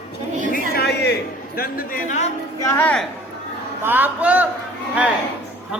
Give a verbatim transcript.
नहीं चाहिए। दंड देना क्या है? पाप है।